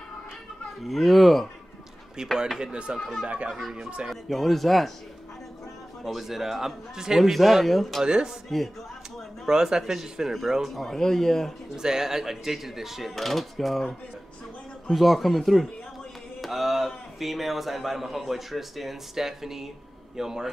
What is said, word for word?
Yeah. People already hitting us up coming back out here, you know what I'm saying? Yo, what is that? What was it? Uh, I'm just hitting people up. What is that, yo? Oh, this? Yeah. Bro, it's that fidget spinner, bro. Oh, hell yeah. I'm saying, I, I addicted to this shit, bro. Let's go. Who's all coming through? Uh, females, I invited my homeboy Tristan, Stephanie, you know, Mark.